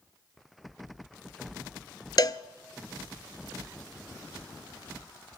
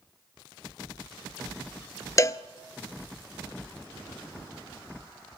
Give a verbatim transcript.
(no speech)